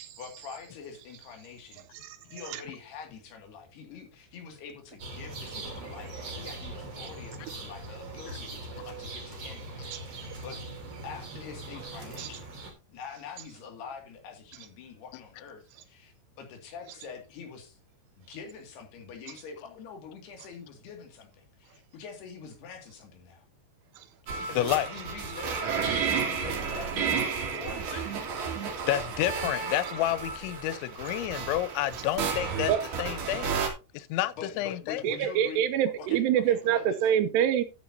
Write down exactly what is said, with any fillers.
But prior to his incarnation, he already had eternal life. He, he, he was able to give this eternal life. He had the authority of eternal life, the ability of eternal life to give to anyone. But after his incarnation, now, now he's alive and as a human being walking on earth. But the text said he was given something, but you say, oh no, but we can't say he was given something. We can't say he was granted something now. The light. That's different. That's why we keep disagreeing, bro. I don't think that's the same thing. It's not the same thing. Even, even if even if it's not the same thing,